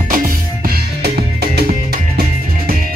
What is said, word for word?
(no speech)